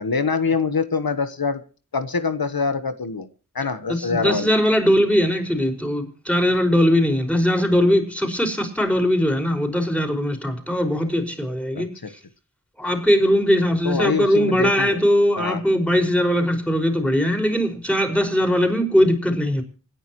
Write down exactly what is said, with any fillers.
लेना भी है मुझे तो मैं दस हजार कम से कम दस हजार का तो लूं, है ना। दस हजार दस हजार वाला डोल्बी है ना एक्चुअली, तो चार हजार वाला डोल्बी नहीं है। दस हजार से डोल्बी सबसे सस्ता डोल्बी जो है ना वो दस हजार रुपए में स्टार्ट होता है और बहुत ही अच्छी आवाज आएगी। अच्छा अच्छा। आपके एक रूम के हिसाब से, जैसे आपका रूम बड़ा है तो आप बाईस हजार वाला खर्च करोगे तो बढ़िया है, लेकिन चार दस हजार वाला भी कोई दिक्कत नहीं है।